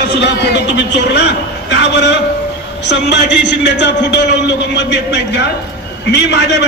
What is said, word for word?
सुद्धा फोटो तुम्ही चोरला का बरं? संभाजी शिंदेचा फोटो लावून लोक मत देत नाहीत का? मी माझ्या